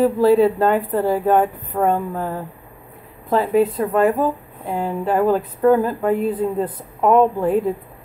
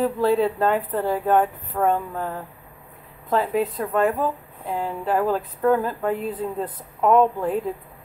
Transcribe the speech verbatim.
Two-bladed knife that I got from uh, Plant-Based Survival, and I will experiment by using this all blade. It,